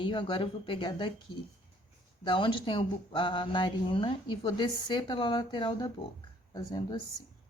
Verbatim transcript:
E agora eu vou pegar daqui, da onde tem o, a narina, e vou descer pela lateral da boca, fazendo assim.